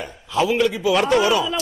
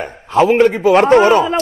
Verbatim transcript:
அவங்களுக்கு இப்ப வருத்தம் வரும்.